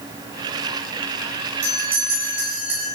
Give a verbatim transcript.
(no speech)